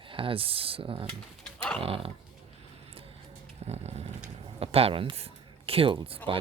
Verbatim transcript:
has um, uh, uh, a parent killed by